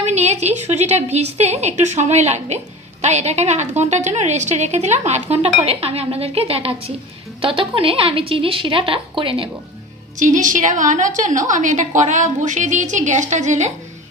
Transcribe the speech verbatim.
আমি নিয়েছি সুজিটা ভিজতে একটু সময় লাগবে, তাই এটাকে আমি আধ ঘন্টার জন্য রেস্টে রেখে দিলাম। আধ ঘন্টা পরে আমি আপনাদেরকে দেখাচ্ছি। ততক্ষণে আমি চিনির শিরাটা করে নেব। চিনির শিরা বানানোর জন্য আমি একটা কড়া বসিয়ে দিয়েছি গ্যাসটা জেলে।